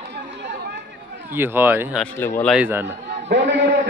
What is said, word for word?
কি হয় আসলে বলাই যায় না।